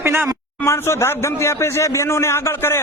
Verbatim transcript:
માણસો ધાક ધમકી આપે છે, બહેનોને આગળ કરે